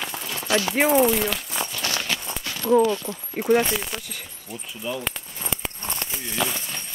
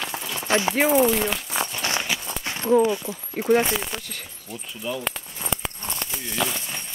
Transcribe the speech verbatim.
отделал ее, проволоку. И куда ты ее хочешь? Вот сюда вот. Ой-ой-ой.